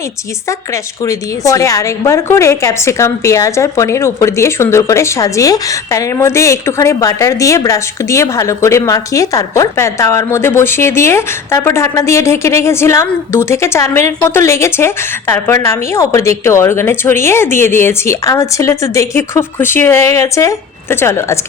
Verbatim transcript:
এই চিজটা ক্র্যাশ করে দিয়েছি। পরে আরেকবার করে ক্যাপসিকাম, পেঁয়াজ আর পনির উপর দিয়ে সুন্দর করে সাজিয়ে প্যানের মধ্যে একটুখানি বাটার দিয়ে ব্রাশ দিয়ে ভালো করে মাখিয়ে তারপর তাওয়ার মধ্যে বসিয়ে দিয়ে তারপর ঢাকনা দিয়ে ঢেকে রেখেছিলাম। দু থেকে চার মিনিট মতো লেগেছে। তারপর নামিয়ে ওপর দিয়ে একটু অরিগানো ছড়িয়ে দিয়ে দিয়েছি। আমার ছেলে তো দেখে খুব খুশি হয়ে গেছে। তো চলো আজকে